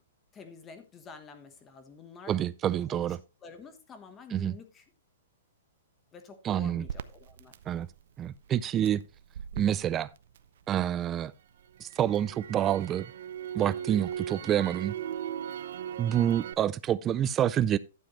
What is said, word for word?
Temizlenip düzenlenmesi lazım. Bunlar Tabii, tabii, doğru. konuştuklarımız Hı tamamen hı. günlük ve çok da Anladım. yormayacak olanlar. Evet, evet. Peki, mesela, eee, salon çok dağıldı, vaktin yoktu, toplayamadın. Bu artık topla misafir ge